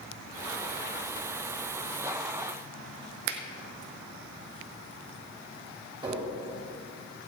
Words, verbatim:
(no speech)